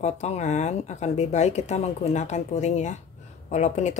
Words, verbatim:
potongan akan lebih baik kita menggunakan puring ya, walaupun itu